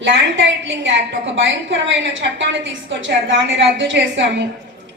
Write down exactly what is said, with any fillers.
Land titling act ఒక భయంకరమైన చట్టాన్ని తీసుకొచ్చారు, దాన్ని రద్దు చేశాము.